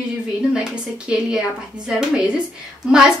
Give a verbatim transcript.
divino, né, que esse aqui ele é a partir de zero meses, mas